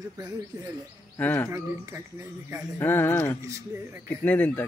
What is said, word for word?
कितने दिन तक?